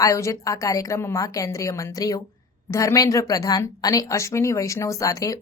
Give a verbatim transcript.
આયોજિત આ કાર્યક્રમમાં કેન્દ્રીય મંત્રીઓ ધર્મેન્દ્ર પ્રધાન અને અશ્વિની વૈષ્ણવ સાથે